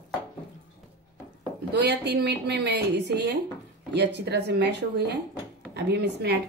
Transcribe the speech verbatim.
दो या तीन मिनट में मैं इसे ये ये अच्छी तरह से मैश हो गई है। अभी हम इसमें ऐड